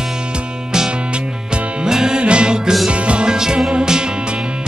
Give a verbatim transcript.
Man of good fortune,